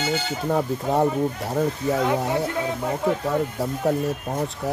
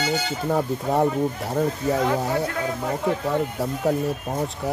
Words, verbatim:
ने कितना विकराल रूप धारण किया हुआ है और मौके पर दमकल ने पहुंचकर